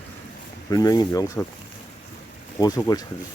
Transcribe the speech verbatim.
불명이 명석 보석을 찾을